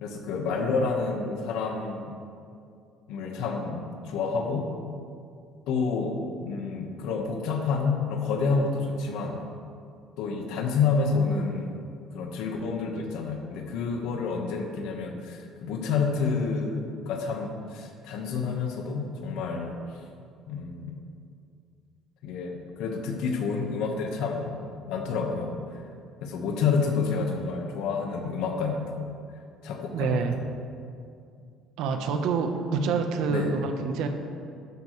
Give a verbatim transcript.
그래서 그 말러라는 사람을 참 좋아하고 또 음, 그런 복잡한 그런 거대한 것도 좋지만 또 이 단순함에서 오는 그런 즐거움들도 있잖아요. 근데 그거를 언제 느끼냐면 그 모차르트가 참 단순하면서도 정말 음, 되게 그래도 듣기 좋은 음악들이 참 많더라고요. 그래서 모차르트도 제가 정말 좋아하는 음악가입니다. 작곡가입니다. 네. 아, 저도 모차르트 네. 음악 굉장히